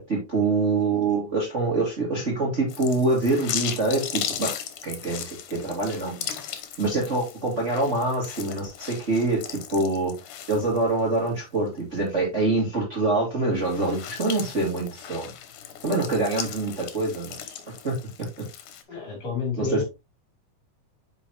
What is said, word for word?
Tipo, eles, estão, eles, eles ficam tipo a ver o dia inteiro, tipo, bem, quem, quem, quem trabalha não, mas tentam acompanhar ao máximo, não sei o quê, tipo, eles adoram, adoram desporto. E, por exemplo, aí em Portugal também os Jogos Olímpicos não se vê muito, então, também nunca ganhamos muita coisa, não é? Atualmente não sei se...